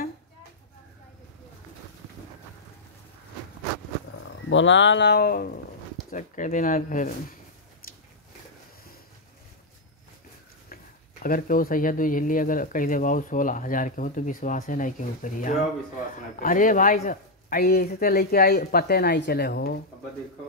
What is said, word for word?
बुला लाओ चक्के देना फिर अगर केहू सही है दो झिल्ली अगर कही दे बाबू सोलह हजार के हो तो विश्वास है नहीं केहू करिए। अरे भाई ऐसे तो लेके आई पते नहीं चले हो। अब देखो